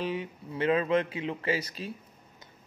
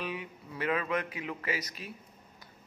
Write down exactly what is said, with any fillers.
Mirror work की look है इसकी।